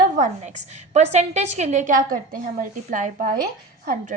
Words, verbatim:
One x. Percentage के लिए क्या करते हैं, मल्टीप्लाई बाय हंड्रेड।